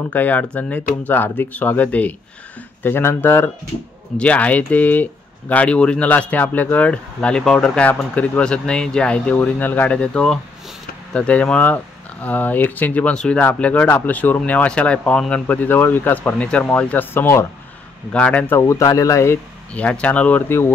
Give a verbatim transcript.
काही अडचण नाही, तुमचं हार्दिक स्वागत आहे। त्याच्यानंतर जे आहे ते गाडी ओरिजिनल असते आपल्याकडं, लाली पावडर काय आपण करीत बसत नाही, जे आहे ते ओरिजिनल गाड्या देतो। तर त्याच्यामुळं एक्सचेंजची पण सुविधा आपल्याकडं। आपलं शोरूम नेवाशाला आहे, पावन गणपतीजवळ विकास फर्निचर मॉलच्या समोर। गाड्यांचा ऊत आलेला आहे। या चॅनलवरती